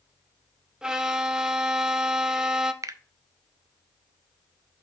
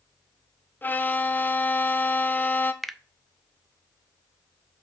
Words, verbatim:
(no speech)